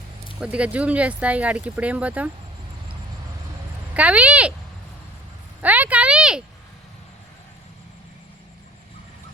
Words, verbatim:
కొద్దిగా జూమ్ చేస్తా ఇక ఆడికి ఇప్పుడు ఏం పోతాం. కవి ఏ కవి